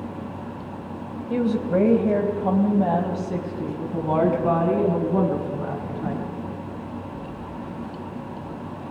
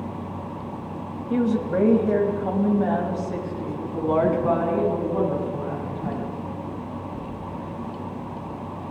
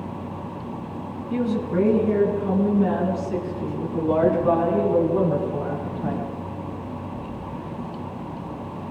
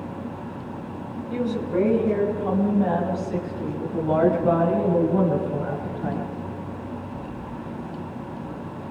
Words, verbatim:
He was a gray-haired, comely man of sixty, with a large body and a wonderful appetite.